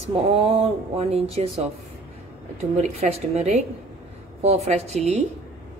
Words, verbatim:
small one inches of turmeric, fresh turmeric, four fresh chili,